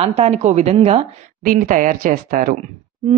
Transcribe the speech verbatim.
ప్రాంతానికో విధంగా దీన్ని తయారు చేస్తారు.